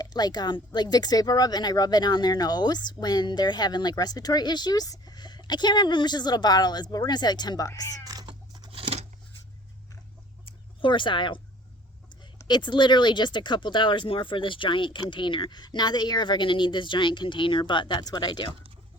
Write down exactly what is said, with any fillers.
like um like Vicks Vapor Rub, and I rub it on their nose when they're having like respiratory issues. I can't remember how much this little bottle is, but we're gonna say like ten bucks. Horse aisle. It's literally just a couple dollars more for this giant container. Not that you're ever gonna need this giant container, but that's what I do.